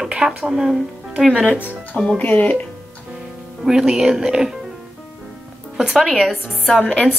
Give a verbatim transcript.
caps on them. Three minutes and we'll get it really in there. What's funny is some Instagram